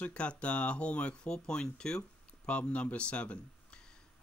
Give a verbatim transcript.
Look at uh, homework four point two, problem number seven.